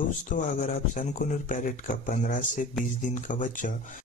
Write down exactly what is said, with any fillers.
दोस्तों, अगर आप सनकुनूर पैरेट का पंद्रह से बीस दिन का बच्चा